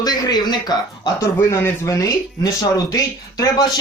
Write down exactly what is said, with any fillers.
Туди гривника, а торбина не дзвенить, не шарудить, треба ще